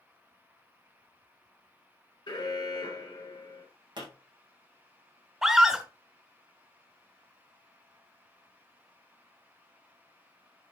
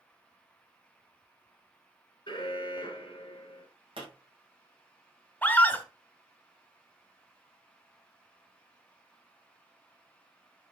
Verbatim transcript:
(no speech)